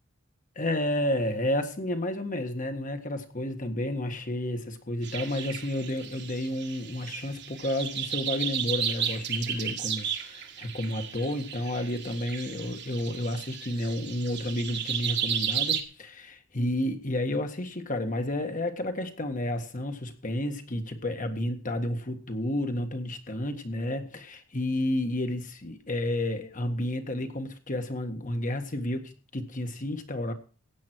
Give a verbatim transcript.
É, é assim, é mais ou menos, né? Não é aquelas coisas também, não achei essas coisas e tal, mas assim, eu dei, eu dei um- uma chance por causa do seu Wagner Moura, né? Eu gosto muito dele como, é, como ator, então ali também eu, eu, eu assisti, né? Um, um outro amigo tinha me recomendado, e, e aí eu assisti, cara, mas é, é aquela questão, né? Ação, suspense, que tipo, é ambientado em um futuro não tão distante, né? E, e eles é, ambientam ali como se tivesse uma, uma guerra civil que, que tinha se instaurado